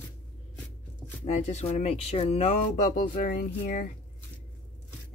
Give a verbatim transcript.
And I just want to make sure no bubbles are in here.